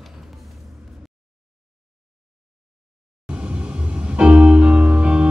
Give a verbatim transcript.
(no speech)